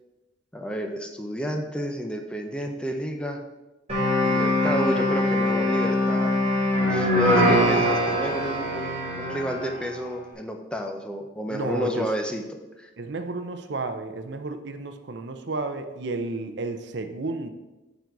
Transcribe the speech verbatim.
A ver, Estudiantes, Independiente, Liga, Libertad, yo creo que mejor Libertad. ¿Qué piensas? ¿Que es mejor un, un rival de peso en octavos o, o mejor No, uno yo, suavecito? es mejor uno suave, es mejor irnos con uno suave y el, el segundo.